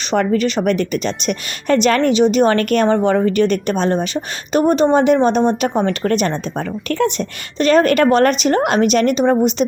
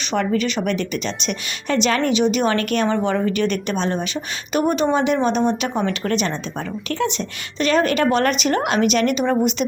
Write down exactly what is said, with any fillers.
Short video সবাই দেখতে চাচ্ছে। হ্যাঁ জানি, যদিও অনেকেই আমার বড় ভিডিও দেখতে ভালোবাসো, তবু তোমাদের মতামতটা কমেন্ট করে জানাতে পারো, ঠিক আছে? তো যাই হোক, এটা বলার ছিল। আমি জানি তোমরা বুঝতে